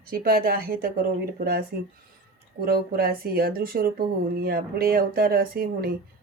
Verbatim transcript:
श्रीपाद आहेत करो वीरपुरासी कुरवपुरासी अदृश्य रूप होऊन यापुढे अवतार असे होणे